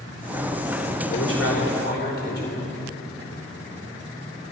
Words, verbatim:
Which round do I want your attention?